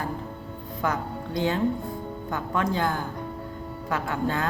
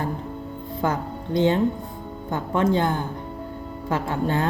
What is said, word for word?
ฝากเลี้ยงฝากป้อนยาฝากอาบน้